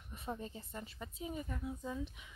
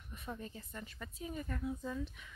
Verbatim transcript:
bevor wir gestern spazieren gegangen sind.